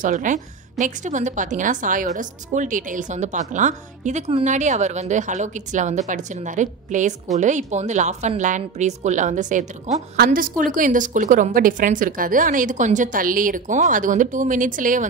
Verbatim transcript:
சொல்கிறேன். நெக்ஸ்ட்டு வந்து பார்த்தீங்கன்னா சாயோட ஸ்கூல் டீட்டெயில்ஸ் வந்து பார்க்கலாம். இதுக்கு முன்னாடி அவர் வந்து ஹலோ கிட்ஸில் வந்து படிச்சிருந்தாரு, ப்ளே ஸ்கூலு. இப்போ வந்து லாஃப் அண்ட் லேண்ட் ப்ரீ ஸ்கூலில் வந்து சேர்த்துருக்கோம். அந்த ஸ்கூலுக்கும் இந்த ஸ்கூலுக்கும் ரொம்ப டிஃப்ரென்ஸ் இருக்காது, ஆனால் இது கொஞ்சம் தள்ளி இருக்கும். அது வந்து டூ மினிட்ஸ்லேயே